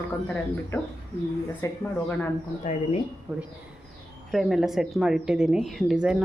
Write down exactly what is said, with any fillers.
ನೋಡ್ಕೊತಾರೆ ಅಂದ್ಬಿಟ್ಟು ಈಗ ಸೆಟ್ ಮಾಡಿ ಹೋಗೋಣ ಅಂದ್ಕೊತಾ ಇದ್ದೀನಿ. ನೋಡಿ ಫ್ರೇಮ್ ಎಲ್ಲ ಸೆಟ್ ಮಾಡಿ ಇಟ್ಟಿದ್ದೀನಿ. ಡಿಸೈನ್